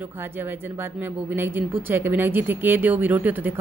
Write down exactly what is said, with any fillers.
खा जाए जन बाद में वो विनायक जी ने पूछा है कि विनायक जी थे कह दो भी रोटियों तो